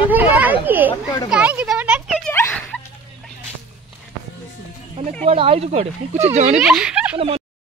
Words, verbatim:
काहे तब डके जा माने कोड आइज कोड कुछ जानि पनी